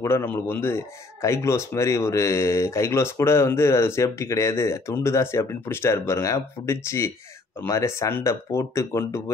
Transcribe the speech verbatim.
கூட நம்மளுக்கு வந்து கை க்ளோஸ் மாதிரி ஒரு கை க்ளோஸ் கூட வந்து அது சேஃப்டி கிடையாது, துண்டு தான் சேஃப்டின்னு பிடிச்சிட்டா இருப்பாருங்க. பிடிச்சி ஒரு மாதிரி சண்டை போட்டு கொண்டு போய்